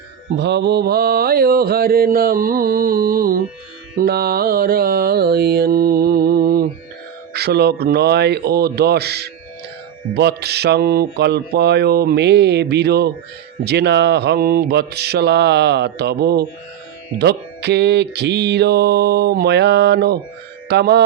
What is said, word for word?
ভব ভয় হর নাম নারায়ণ। শ্লোক নয় ও দশ। বৎসংকল্পয় মে বীর জেনাহং বৎসলা তব দক্ষে ক্ষীর ময়ান কামা